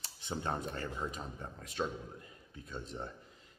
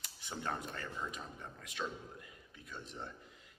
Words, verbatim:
sometimes I have a hard time with that when I struggle with it, because uh,